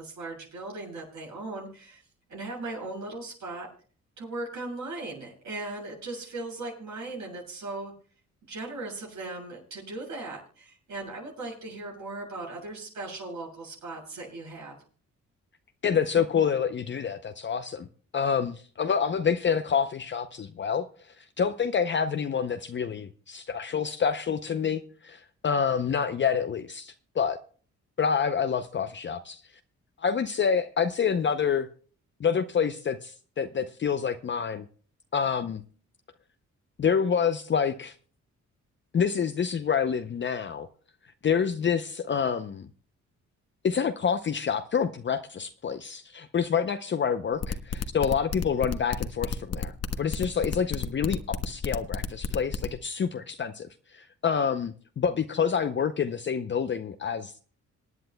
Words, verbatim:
this large building that they own and have my own little spot to work online. And it just feels like mine, and it's so generous of them to do that. And I would like to hear more about other special local spots that you have. Yeah, that's so cool they let you do that. That's awesome. Um, I'm a, I'm a big fan of coffee shops as well. Don't think I have anyone that's really special, special to me. Um, not yet, at least. But but I, I love coffee shops. I would say I'd say another another place that's that that feels like mine. Um, there was like this is this is where I live now. There's this um it's not a coffee shop, they're a breakfast place, but it's right next to where I work. So a lot of people run back and forth from there. But it's just like it's like this really upscale breakfast place. Like it's super expensive. Um, but because I work in the same building as